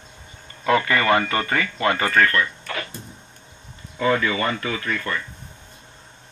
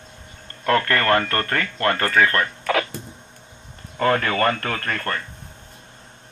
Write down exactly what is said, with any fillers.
Okay, one, two, three, one, two, three, four. Audio, one, two, three, four.